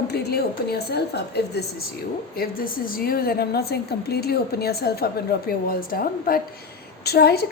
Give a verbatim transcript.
completely open yourself up if this is you. If this is you, then I'm not saying completely open yourself up and drop your walls down, but try to